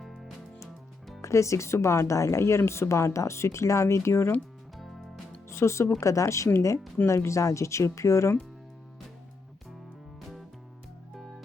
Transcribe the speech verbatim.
Klasik su bardağıyla yarım su bardağı süt ilave ediyorum. Sosu bu kadar. Şimdi bunları güzelce çırpıyorum.